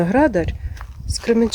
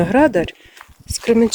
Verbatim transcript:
Виноградар з Кременчука.